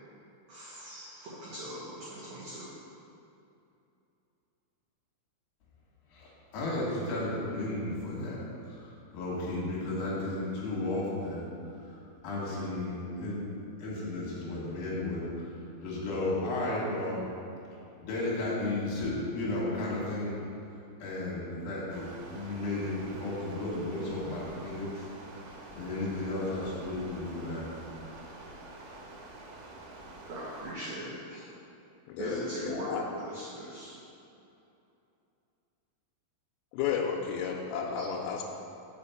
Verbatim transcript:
What until twenty twenty-two? I actually kind of debate you for that, low key, because I think too often I've seen in, incidences where the men would just go, all right, well, daddy got these too, you know, kind of thing. And the fact that men didn't focus really more so about the kids than anything else, I salute you for that. I appreciate it. Does it take more from the listeners? Go ahead, Loki. I, I, I, I